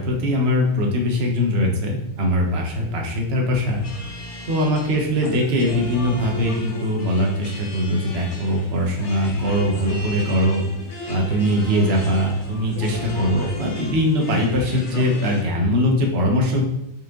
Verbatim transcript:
প্রতি আমার প্রতিবেশী একজন রয়েছে আমার বাসার পাশেই তার বাসা। তো আমাকে আসলে ডেকে বিভিন্নভাবে কিন্তু বলার চেষ্টা করলো যে, "দেখো পড়াশোনা করো, ভালো করে করো। আ তুমি এগিয়ে যাবা, তুমি চেষ্টা করো।" বা বিভিন্ন পারিপার্শ্বিক যে আ জ্ঞানমূলক যে পরামর্শ